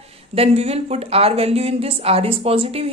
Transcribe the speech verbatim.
then we will put R value in this. R is positive